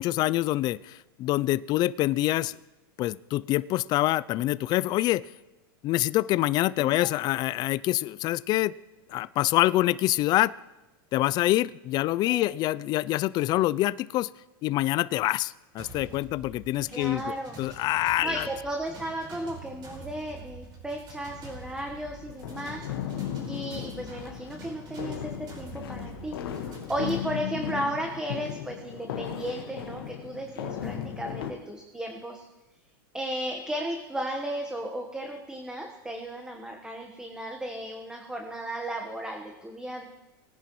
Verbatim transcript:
Muchos años donde donde tú dependías, pues, tu tiempo estaba también de tu jefe. Oye, necesito que mañana te vayas a a a equis, ¿sabes qué? Ah, pasó algo en equis ciudad, te vas a ir, ya lo vi, ya ya ya se autorizaron los viáticos y mañana te vas. Hazte de cuenta porque tienes que irte. Claro. Entonces, ¡ah, No, y que la! todo estaba como que muy de de fechas y horarios y demás, y y pues me imagino que no tenías este tiempo para ti. Oye, y por ejemplo, ahora que eres, pues, independiente, ¿no? Que tú decides prácticamente tus tiempos, eh, ¿qué rituales o o qué rutinas te ayudan a marcar el final de una jornada laboral de tu día?